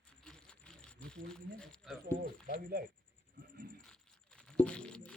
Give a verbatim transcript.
બાવી લાખ